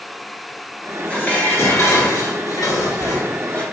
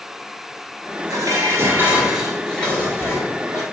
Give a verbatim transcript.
(no speech)